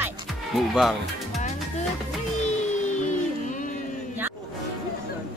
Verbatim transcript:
Mukbang.